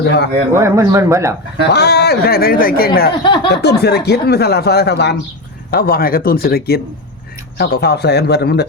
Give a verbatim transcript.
โอ้ยมันมันเหมือนแล้วว้ายใช่ใช่ใช่เก่งนะกระตุ้นเศรษฐกิจไม่สลับซอยรัฐบาลเขาบอกให้กระตุ้นเศรษฐกิจเท่ากับข้าวใส่กันเบิดมัน